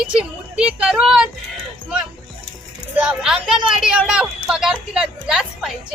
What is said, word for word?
ची मुठ्ठी करून अंगणवाडी एवढा पगार तिला जास्त पाहिजे.